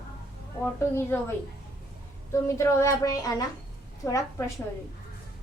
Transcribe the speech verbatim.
પોર્ટુગીઝો ભાઈ. તો મિત્રો હવે આપણે આના થોડાક પ્રશ્નો જોઈએ.